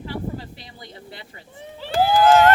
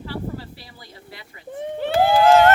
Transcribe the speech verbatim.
come from a family of veterans.